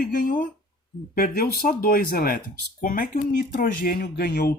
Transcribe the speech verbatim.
ganhou, perdeu só dois elétrons. Como é que o nitrogênio ganhou